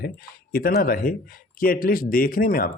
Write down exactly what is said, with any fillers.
है, इतना रहे कि एटलीस्ट देखने में आप